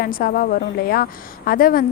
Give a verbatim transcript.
ஆன்சராக வரும் இல்லையா, அதை வந்து